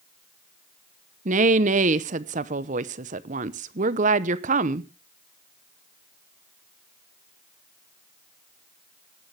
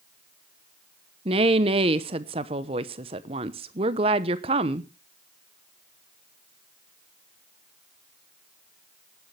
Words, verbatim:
Nay, nay, said several voices at once. We're glad you're come.